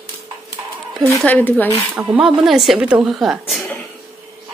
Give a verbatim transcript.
Phải mua thay bên thì vậy. Aku mau benar siap betul kakak.